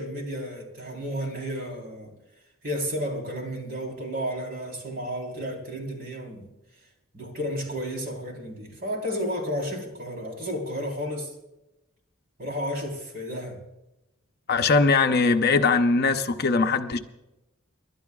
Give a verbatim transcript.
الميديا اتهموها ان هي هي السبب وكلام من ده، وطلعوا عليها سمعه وطلع الترند ان هي دكتوره مش كويسه وحاجات من دي. فاعتزلوا بقى، كانوا عايشين في القاهره، اعتزلوا القاهره خالص وراحوا عاشوا في دهب. عشان يعني بعيد عن الناس وكده محدش